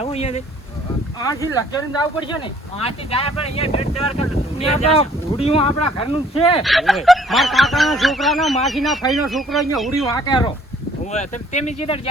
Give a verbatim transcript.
હું અહીંયા આથી લખેને જવું પડશે ને આથી જાય પણ અહીંયા ભેટ દવાર હુડીયું આપણા ઘરનું છે મારા કાકાના છોકરાના માસીના ફઈનો છોકરો અહીંયા હુડીયું હાકેરો હોય તમે તેમી ચીદર